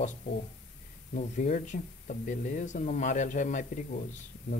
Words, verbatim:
Posso pôr no verde, tá beleza. No amarelo já é mais perigoso. No